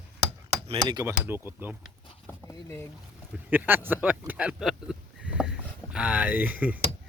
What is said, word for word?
Mahilig ka ba sa dukot, Dong? Mahilig. Sa ganun. Ay.